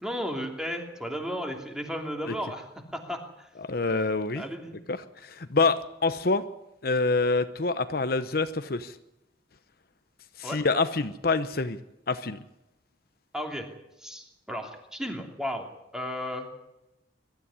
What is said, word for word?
Non, non, euh, eh, toi d'abord, les, f- les femmes d'abord. Ok. Euh, oui, Allez-y. d'accord. Bah, en soi, euh, toi, à part la The Last of Us, Ouais. s'il y a un film, pas une série, un film. Ah, ok. Alors, film, waouh. Euh,